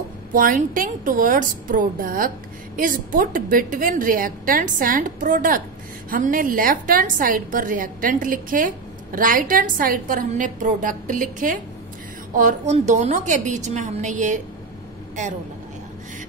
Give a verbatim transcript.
pointing towards product is put between reactants and product. हमने left hand side पर reactant लिखे, right hand side पर हमने product लिखे और उन दोनों के बीच में हमने ये एरो लगाया।